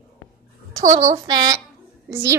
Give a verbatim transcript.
Total fat, zero.